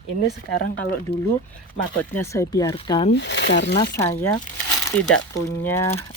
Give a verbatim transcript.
Ini sekarang kalau dulu magotnya saya biarkan karena saya tidak punya